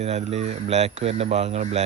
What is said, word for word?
അതിൽ ബ്ലാക്ക് വരുന്ന ഭാഗങ്ങൾ ബ്ലാക്ക്